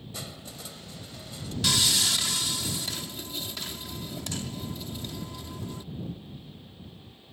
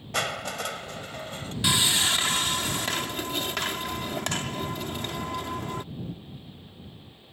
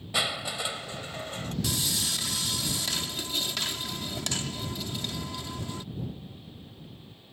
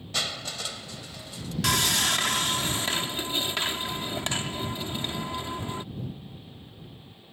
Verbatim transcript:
(no speech)